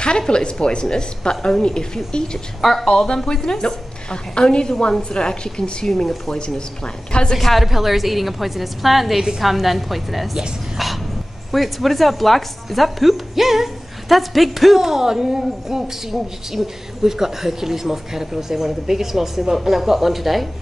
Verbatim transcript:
Caterpillar is poisonous, but only if you eat it. Are all of them poisonous? Nope. Okay. Only the ones that are actually consuming a poisonous plant. Because a caterpillar is eating a poisonous plant, they become then poisonous. Yes. Wait, so what is that black, is that poop? Yeah. That's big poop. Oh, we've got Hercules moth caterpillars. They're one of the biggest moths in the world, and I've got one today.